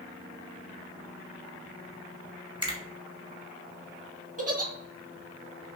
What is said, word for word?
(no speech)